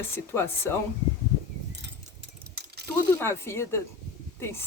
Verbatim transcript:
situação. Tudo na vida tem